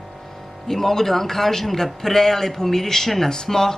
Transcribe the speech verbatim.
I mogu da vam kažem da prelepo miriše na smokvu.